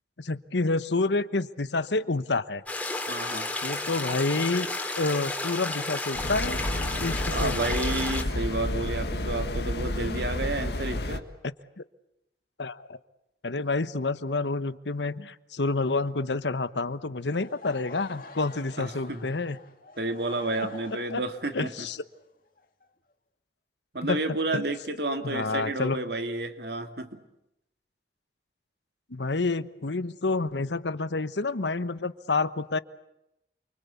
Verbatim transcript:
अच्छा, किस सूर्य किस दिशा से उगता है? हुँ, हुँ। ये तो भाई अ, पूरब दिशा से उगता है, ईस्ट हाँ से। भाई, सही बात बोली आपने तो, आपको तो बहुत जल्दी आ गया आंसर इसका। अरे भाई, सुबह सुबह रोज उठ के मैं सूर्य भगवान को जल चढ़ाता हूँ, तो मुझे नहीं पता रहेगा कौन सी दिशा से उगते हैं। सही बोला भाई आपने तो, ये तो मतलब ये पूरा देख के तो हम तो हाँ एक्साइटेड हो चलो। गए भाई ये, हाँ। भाई क्विज तो हमेशा करना चाहिए, इससे ना माइंड मतलब शार्प होता है।